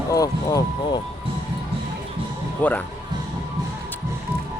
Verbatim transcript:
Oh, oh, oh. Pora.